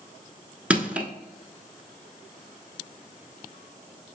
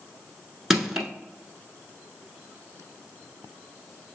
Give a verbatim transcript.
(no speech)